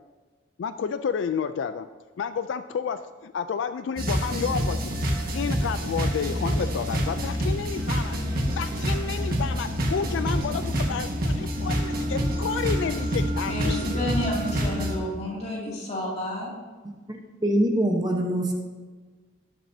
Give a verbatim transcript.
من کجا تو رو ایگنور کردم؟ من گفتم تو و اتابک میتونید با هم یار باشید. اینقدر واضحه خانم ساغر و بقیه نمیفهمن بقیه نمیفهمن اون که من بالا تو برمیتونم کاری نمیشه کرد. بنیامین ترن دوم داری ساغر؟ بینی به عنوان مفت